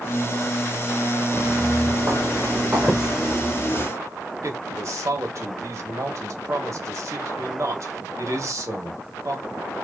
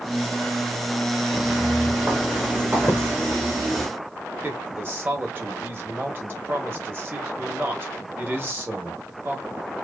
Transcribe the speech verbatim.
If the solitude these mountains promise to seek me not, it is so. Oh.